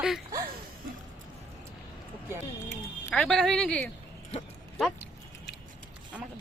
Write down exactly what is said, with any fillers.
আরেকবার খাবি নাকি? আমাকে